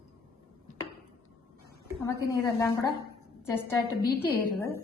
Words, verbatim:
നമുക്കിനി ഇതെല്ലാം കൂടെ ജസ്റ്റ് ആയിട്ട് ബീറ്റ് ചെയ്യരുത്,